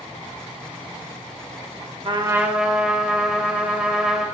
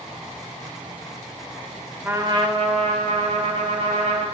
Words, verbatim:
(no speech)